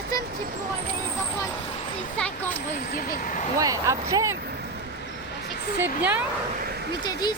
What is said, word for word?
C'est pour enlever les enfants de cinq ans, moi je dirais. Ouais, après, c'est bien. huit et dix.